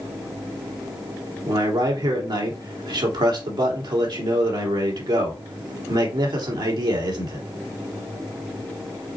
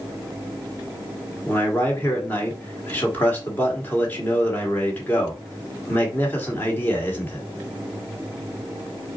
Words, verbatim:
When I arrive here at night, I shall press the button to let you know that I'm ready to go. A magnificent idea, isn't it?